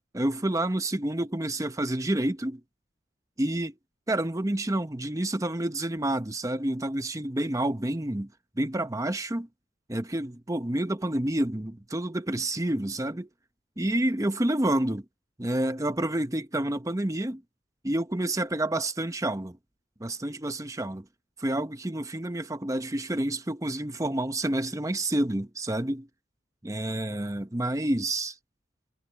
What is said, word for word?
Aí eu fui lá, no segundo eu comecei a fazer direito e, cara, não vou mentir não, de início eu tava meio desanimado, sabe? Eu tava me sentindo bem mal, bem, bem para baixo, é porque, pô, meio da pandemia, todo depressivo, sabe? E eu fui levando. É, eu aproveitei que tava na pandemia e eu comecei a pegar bastante aula. Bastante, bastante aula. Foi algo que no fim da minha faculdade fez diferença porque eu consegui me formar um semestre mais cedo, sabe? É, mas